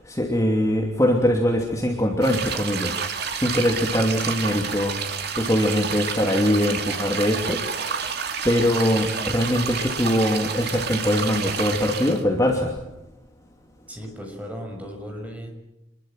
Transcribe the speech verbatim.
se, eh, fueron tres goles que se encontró, entre comillas, sin querer quitarle el mérito, pues obviamente de estar ahí, de empujar de esto, pero realmente el que tuvo el sartén por el mango todo el partido fue el Barça. Sí, pues fueron dos goles